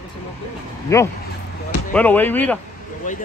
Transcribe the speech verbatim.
No. Bueno, güey, mira.